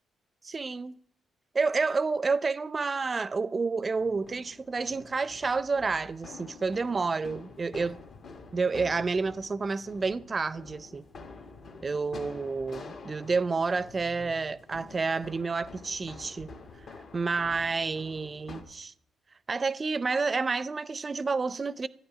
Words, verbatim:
Sim. Eu, eu, eu, eu tenho uma. O, o- eu tenho dificuldade de encaixar os horários, assim, tipo, eu demoro. Eu, eu, eu- é, a minha alimentação começa bem tarde, assim. Eu, eu demoro até, até abrir meu apetite. Mas. Até que mas é mais uma questão de balanço nutricional